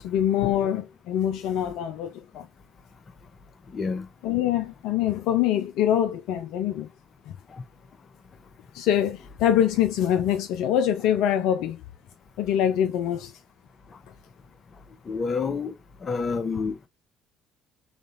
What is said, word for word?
to be more emotional than logical. Yeah. But yeah, I mean, for me, it all depends, anyways. So that brings me to my next question. What's your favorite hobby? What do you like doing the most? Well, um,